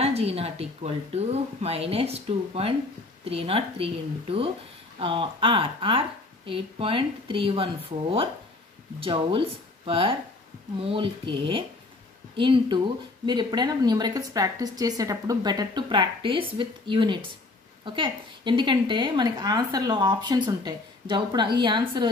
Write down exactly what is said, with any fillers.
G naught equal to minus two point three zero three into uh, R. R eight point three one four joules per mole K into మీరు ఎప్పుడైనా numericals practice చేసేటప్పుడు better to practice with units. Okay, ఎందుకంటే మనకి ఆన్సర్లో options ఉంటాయి. ఇప్పుడు ఈ answer